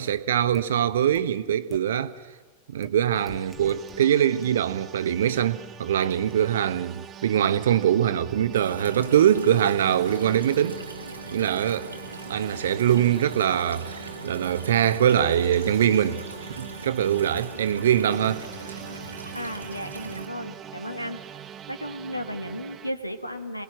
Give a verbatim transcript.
sẽ cao hơn so với những cái cửa cửa hàng của Thế Giới Di Động hoặc là Điện Máy Xanh, hoặc là những cửa hàng bên ngoài như Phong Vũ, Hà Nội Computer hay bất cứ cửa hàng nào liên quan đến máy tính. Nghĩa là anh là sẽ luôn rất là là, là fair với lại nhân viên mình, rất là ưu đãi, em cứ yên tâm thôi. Tiến sĩ của anh này